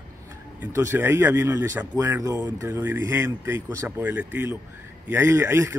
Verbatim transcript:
Entonces ahí ya viene el desacuerdo entre los dirigentes y cosas por el estilo. Y ahí, ahí es que